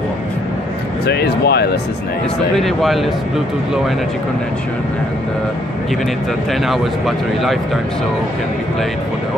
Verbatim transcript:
So it is wireless, isn't it? It's completely wireless, Bluetooth low energy connection, and uh, giving it a ten hours battery lifetime, so it can be played for the